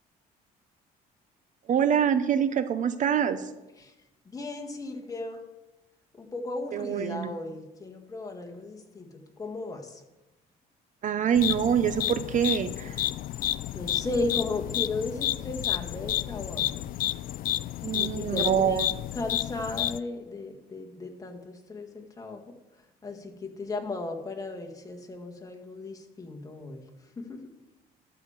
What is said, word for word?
Hola Angélica, ¿cómo estás? Bien, Silvia, un poco Qué aburrida bueno. hoy. Quiero probar algo distinto. ¿Tú cómo vas? Ay, no, ¿y eso por qué? No sé, como quiero desestresarme, desahogarme. Como que Mm, ya estoy No, cansada de, de- de- de tanto estrés del trabajo. Así que te llamaba para ver si hacemos algo distinto hoy.